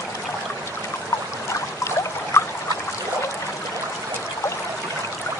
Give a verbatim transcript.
(no speech)